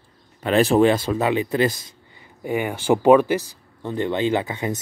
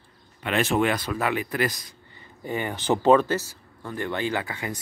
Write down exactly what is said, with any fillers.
Para eso voy a soldarle tres eh, soportes donde va a ir la caja en sí.